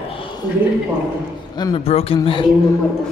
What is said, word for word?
I'm a broken man.